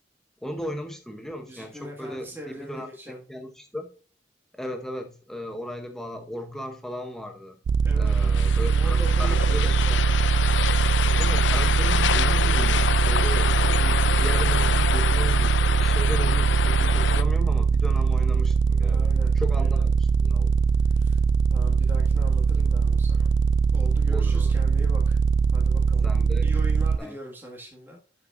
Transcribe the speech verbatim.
Onu da oynamıştım biliyor musun? Yani Yüzüklerin çok böyle Efendisi bir, bir evreniyle dönem geçen. denk gelmişti. Evet evet, e, orayla bağlı orklar falan vardı. E, Evet. böyle Orada o konuda da karakteri, geçiyor. değil mi? Karakterin şeyini bilmiyorum. Böyle bir yere dönüştüğü bir şeyler olmuştu. Çok hatırlamıyorum ama bir dönem oynamıştım yani. Aynen, Çok aynen. anlamamıştım ne oldu. Tamam, bir dahakine anlatırım ben onu sana. Oldu, Olur görüşürüz, olur. kendine iyi bak. Hadi bakalım. Sen de İyi oyunlar sen diliyorum sana şimdiden.